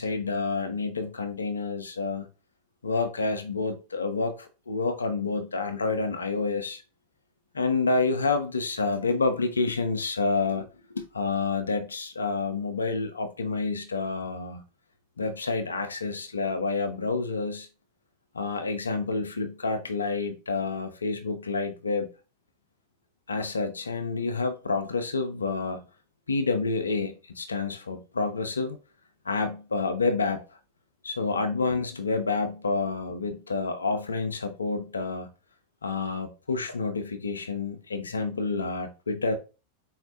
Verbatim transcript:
said uh, native containers uh, work as both uh, work work on both Android and iOS, and uh, you have this uh, web applications uh, uh, that's uh, mobile optimized uh, website access la- via browsers. Uh, example: Flipkart Lite, uh, Facebook Lite Web, as such. And you have progressive uh, P W A. It stands for Progressive App uh, Web App. So advanced web app uh, with uh, offline support, uh, uh, push notification. Example: uh, Twitter